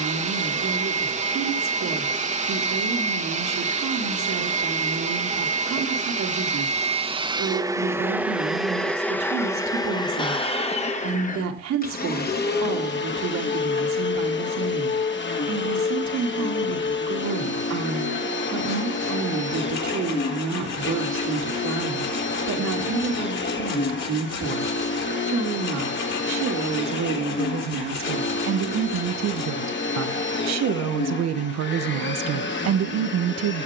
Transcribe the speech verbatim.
明年的日本 Henceforth, the alien should call himself by the name of Kamakura Jiji, or the Emperor who makes the twins temporarily, and that henceforth all were to recognize him by this name, and he sent him home with glory on, but not only did the trees not burst into flowers, but not even a hand eat them. Turning up, Shiro was waiting for his master, and the evening tidbit. Uh, Shiro was waiting for his master, and the evening tidbit.